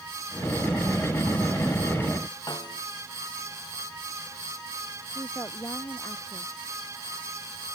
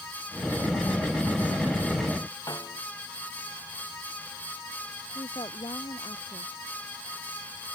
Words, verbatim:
He felt young and active.